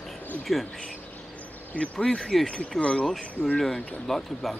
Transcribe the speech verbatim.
the jumps. In the previous tutorials you learned a lot about